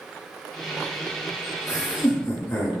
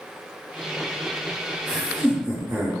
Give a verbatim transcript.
(no speech)